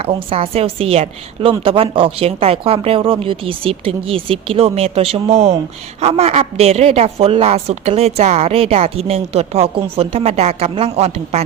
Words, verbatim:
องศาเซลเซียสลมตะวันออกเฉียงใต้ความเร็วลมอยู่ที่สิบถึงยี่สิบกิโลเมตรต่อชั่วโมงเฮามาอัปเดตเรดาร์ฝนล่าสุดกันเลยจ้าเรดาร์ที่หนึ่งตรวจพอกลุ่มฝนธรรมดากำลังอ่อนถึงปาน